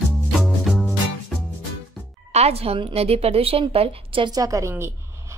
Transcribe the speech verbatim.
आज हम नदी प्रदूषण पर चर्चा करेंगे।